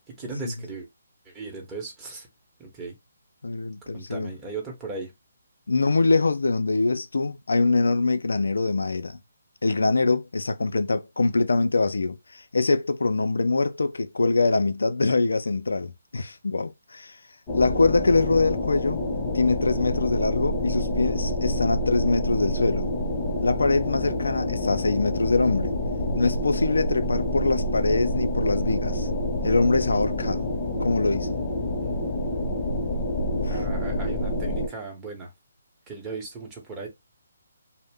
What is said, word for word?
que quieren describir. Entonces, ok, A ver, el tercero. contame. Hay otro por ahí. No muy lejos de donde vives tú hay un enorme granero de madera. El granero está completa- completamente vacío, excepto por un hombre muerto que cuelga de la mitad de la viga central. Wow. La cuerda que le rodea el cuello tiene tres metros de largo y sus pies están a tres metros del suelo. La pared más cercana está a seis metros del hombre. No es posible trepar por las paredes ni por las vigas. El hombre es ahorcado. ¿Cómo lo hizo? Ah, hay una técnica buena que yo ya he visto mucho por ahí.